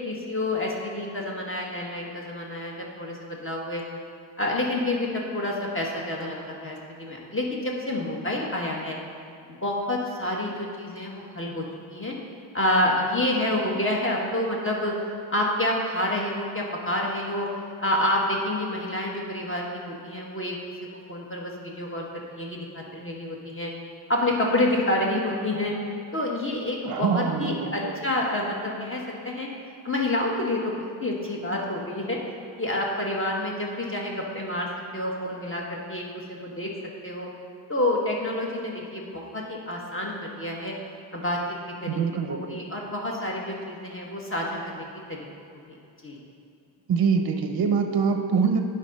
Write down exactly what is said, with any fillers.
PCO, SPD का ज़माना है, लैंडलाइन का ज़माना है, तब थोड़े-से बदलाव हुए। अ, लेकिन फिर भी तब थोड़ा-सा पैसा ज़्यादा लगता था एसटीडी में। लेकिन जब से मोबाइल आया है, बहुत सारी जो चीज़ें हैं वो हल हो चुकी हैं। अ, ये है हो गया है अब तो मतलब आप क्या खा रहे हो, क्या पका रहे हो, अ, आप देखेंगी महिलाएँ जो परिवार की होती हैं, वो एक-दूसरे को फ़ोन पर बस वीडियो कॉल करके यही दिखाती रही होती हैं, अपने कपड़े दिखा रही होती हैं। तो ये एक बहुत ही अच्छा अ, मतलब कह सकते हैं महिलाओं के लिए तो बहुत ही अच्छी बात हो गई है कि आप परिवार में जब भी चाहे गप्पे मार सकते हो, फ़ोन मिला कर के एक-दूसरे को देख सकते हो। तो टेक्नोलॉजी ने देखिए बहुत ही आसान कर दिया है अ, बातचीत के तरीके बिल्कुल, को बिल्कुल। भी और बहुत सारी जो चीज़ें हैं वो साझा करने के तरीकों को भी। जी। जी, देखिए ये बात तो आप पूर्ण